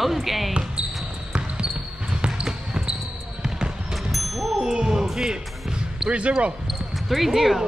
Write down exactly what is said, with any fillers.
Okay. Ooh, kid. three zero. three zero.